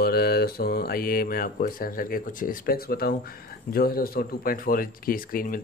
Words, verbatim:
और दोस्तों आइए मैं आपको इस सैमसंग के कुछ स्पेक्स बताऊं। जो है दोस्तों टू पॉइंट फोर इंच की स्क्रीन मिलती